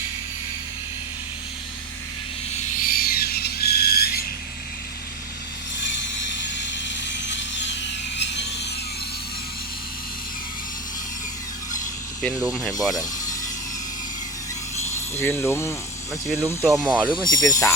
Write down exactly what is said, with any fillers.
เป็นหลุมให้บ่ได้มันสิเป็นหลุมมันสิเป็นหลุมตัวหม้อหรือมันสิเป็นสระ